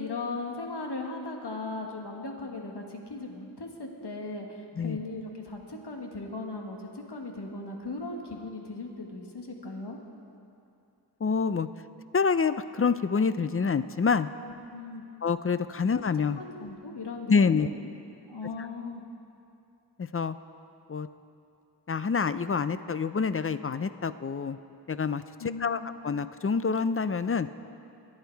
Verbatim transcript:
이런 생활을 하다가 좀 완벽하게 내가 지키지 못했을 때 네. 괜히 이렇게 자책감이 들거나 뭐 죄책감이 들거나 그런 기분이 드실 때도 있으실까요? 어 뭐 특별하게 막 그런 기분이 들지는 않지만 음. 어 그래도 가능하면 자책하는 정도? 이런 네네. 느낌? 맞아요. 어. 그래서 뭐 "야 하나 이거 안 했다 요번에 내가 이거 안 했다고 내가 막 죄책감을 음. 갖거나 그 정도로 한다면은"